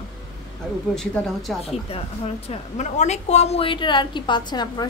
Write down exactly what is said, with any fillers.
আর উপরে সীতাটা হচ্ছে আটানা। সীতা হচ্ছে মানে অনেক কম ওয়েটের আর কি পাচ্ছেন আপনারা